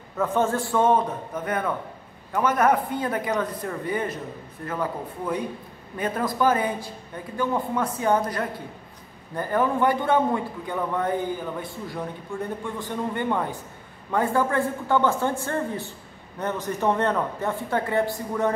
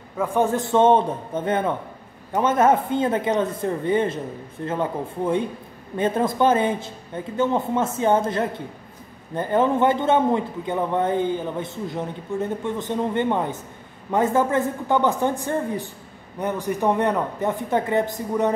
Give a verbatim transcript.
para fazer solda, tá vendo, ó? É uma garrafinha daquelas de cerveja, seja lá qual for aí, meio transparente, é que deu uma fumaciada já aqui, né? Ela não vai durar muito, porque ela vai, ela vai sujando aqui por dentro, depois você não vê mais, mas dá para executar bastante serviço, né? Vocês estão vendo, ó, tem a fita crepe segurando